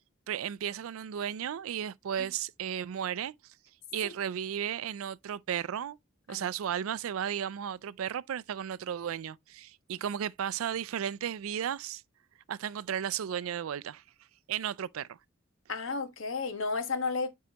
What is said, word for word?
Pre- empieza con un dueño y después eh, muere y Sí. revive en otro perro. O sea, su alma se va, digamos, a otro perro, pero está con otro dueño. Y como que pasa diferentes vidas hasta encontrarle a su dueño de vuelta, en otro perro. Ah, ok. No, esa no le